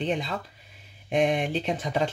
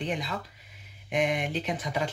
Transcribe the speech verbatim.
ديالها اللي كانت هضرات